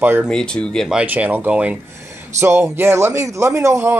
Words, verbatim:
inspired me to get my channel going. So yeah, let me let me know how